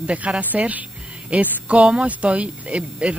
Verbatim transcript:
dejar hacer, es cómo estoy eh,